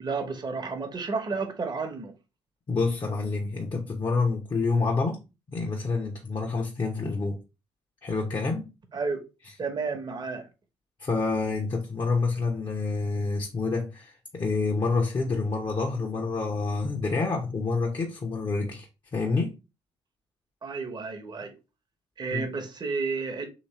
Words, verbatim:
لا بصراحة، ما تشرح لي أكتر عنه. بص يا معلمي، انت بتتمرن كل يوم عضلة. يعني مثلا انت بتتمرن خمس ايام في الاسبوع. حلو الكلام. أيوة، تمام معاه. فانت بتتمرن مثلا آه، اسمه ايه ده، آه، مرة صدر، مرة ظهر، مرة دراع، ومرة كتف، ومرة رجل. فاهمني؟ أيوة أيوة أيوة. إيه بس إيه